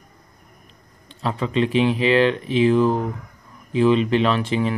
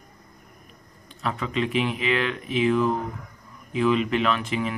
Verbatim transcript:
After clicking here, you you will be launching in